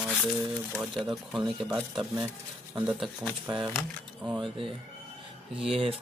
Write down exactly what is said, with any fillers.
और बहुत ज़्यादा खोलने के बाद तब मैं अंदर तक पहुंच पाया हूं। और ये है